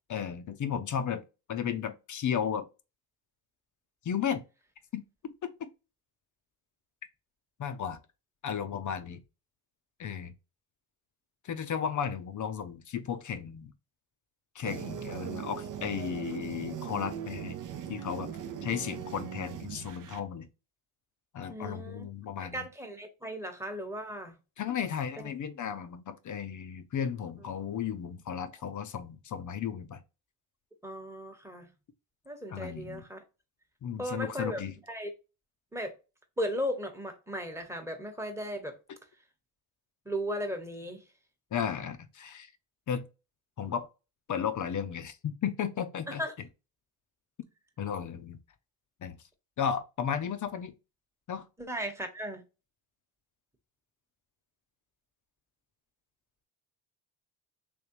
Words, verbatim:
เออแต่ที่ผมชอบแบบมันจะเป็นแบบเพียวแบบฮิวแมนมากกว่าอารมณ์ประมาณนี้เออถ้าจะว่างๆเดี๋ยวผมลองส่งคลิปพวกแข่งแข่งอะไรนะออกไอคอรัสไปให้ที่เขาแบบใช้เสียงคนแทนอินสต u เมนทัลมันเลยอะไรอือารมณ์มประมาณนี้ เป็นการแข่งในไทยเหรอคะหรือว่าทั้งในไทยทั้เป็นงในเวียดนามอะมันกับไอ้เพื่อนผมเขาอยู่วงคอรัสเขาก็ส่งส่งมาให้ดูไปอ๋อค่ะน่าสนใจอะไรอย่างนี้ดีนะคะอืมสเพราะว่าไม่ค่อยนุกสนุกดีแบบได้แบบเปิดโลกเนาะใหม่ใหม่แหละค่ะแบบไม่ค่อยได้แบบรู้อะไรแบบนี้อ่าก็ผมก็เปิดโลกหลายเรื่องเหมือนกันเปิดโลกหลายเรื่องเหมือนกันนะก็ประมาณนี้มั้งครับวันนี้เนาะได้ค่ะ